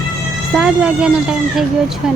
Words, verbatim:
સાત વાગ્યાનો ટાઈમ થઈ ગયો છે.